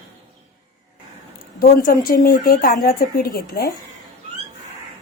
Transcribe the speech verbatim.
दोन चमचे मी इथे तांदळाचं पीठ घेतलंय.